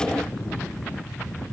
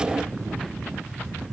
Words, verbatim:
(no speech)